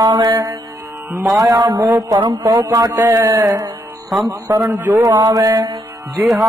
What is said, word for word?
आवे, माया मोह परम पौ काटे, संत शरण जो आवे, जे